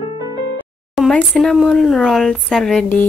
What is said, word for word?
My cinnamon rolls are ready.